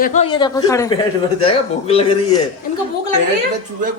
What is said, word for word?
देखो ये देखो खड़े पेट भर जाएगा, भूख लग रही है इनको, भूख लग रही है।